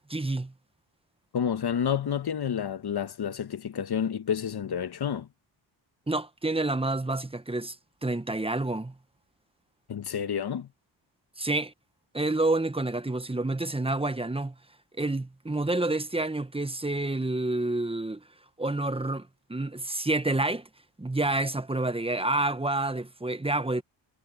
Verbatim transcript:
G G. ¿Cómo? O sea, no, no tiene la, las- la certificación I P sesenta y ocho. No, tiene la más básica que es treinta y algo. ¿En serio? Sí, es lo único negativo. Si lo metes en agua ya no. El modelo de este año, que es el Honor mm, siete Lite, ya es a prueba de agua, de, fue de agua